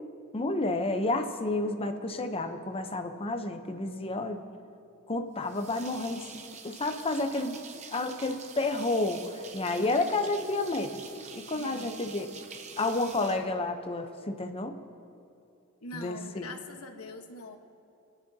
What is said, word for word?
Mulher, e assim os médicos chegavam, conversavam com a gente e diziam, olha, contava, vai morrendo, sabe fazer aquele, aquele terror. E aí era que a gente tinha medo. E quando a gente vê, alguma colega lá tua se internou? Não, Desse... graças a Deus, não.